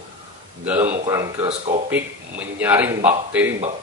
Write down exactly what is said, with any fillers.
dalam ukuran mikroskopik menyaring bakteri-bakteri